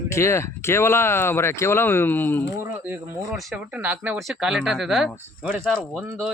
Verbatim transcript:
ಕೇ ಕೇವಲ ಬರೀ ಕೇವಲ ಮೂರು ಈಗ ಮೂರು ವರ್ಷ ಬಿಟ್ಟು ನಾಲ್ಕನೇ ವರ್ಷ ಕಾಲಿಟ್ಟದ ನೋಡಿ ಸರ್. ಒಂದು